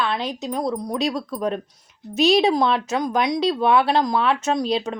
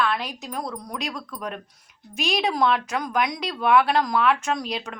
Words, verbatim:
அனைத்துமே ஒரு முடிவுக்கு வரும். வீடு மாற்றம், வண்டி வாகன மாற்றம் ஏற்படும்.